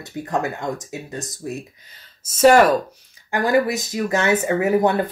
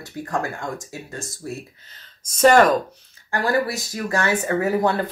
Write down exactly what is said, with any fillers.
to be coming out in this week. So I want to wish you guys a really wonderful